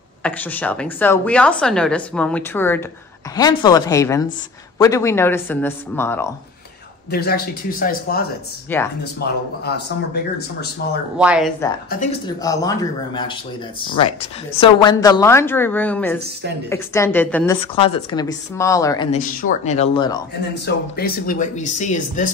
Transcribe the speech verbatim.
extra shelving. So we also noticed when we toured a handful of Havens, what did we notice in this model? There's actually two size closets yeah. in this model. Uh, some are bigger and some are smaller. Why is that? I think it's the uh, laundry room actually that's... Right. That's, so when the laundry room is extended. extended, then this closet's going to be smaller and they shorten it a little. And then so basically what we see is this